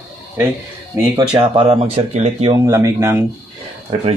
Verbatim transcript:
Okay? Umiikot siya para mag-circulate yung lamig ng refrigerator.